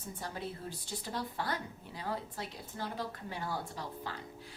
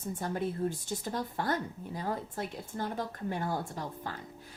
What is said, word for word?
and somebody who's just about fun, you know? It's like, it's not about committal, it's about fun.